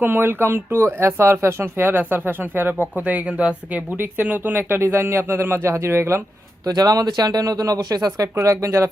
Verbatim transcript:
Welcome to SR fashion fair. SR fashion ফেয়ারের পক্ষ থেকে কিন্তু আজকে বুটিক্সের নতুন একটা ডিজাইন নিয়ে আপনাদের মাঝে হাজির হয়ে গেলাম। তো যারা আমাদের চ্যানেলটা নতুন অবশ্যই সাবস্ক্রাইব করে রাখবেন, যারা